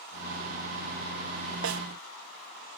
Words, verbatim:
(no speech)